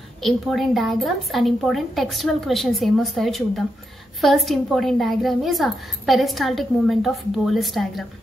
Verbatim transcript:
Important diagrams and important textual questions ఏమొస్తాయో చూద్దాం. First important diagram is a peristaltic movement of Bowlus diagram.